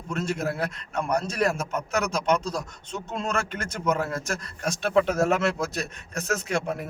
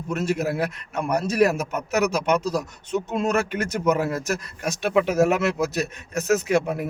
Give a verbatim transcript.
புரிஞ்சுக்கிறாங்க. நம்ம அஞ்சலி அந்த பத்திரத்தை பார்த்து தான் சுக்கு நூறாக கிழிச்சு போடுறாங்க. கஷ்டப்பட்டது எல்லாமே போச்சு. எஸ்எஸ்கே பண்ணி